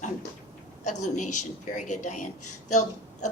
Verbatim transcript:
um, agglutination. Very good, Diane. They'll